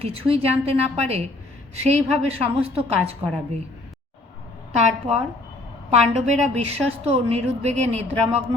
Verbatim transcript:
কিছুই জানতে না পারে সেইভাবে সমস্ত কাজ করাবে। তারপর পাণ্ডবেরা বিশ্বস্ত ও নিরুদ্বেগে নিদ্রামগ্ন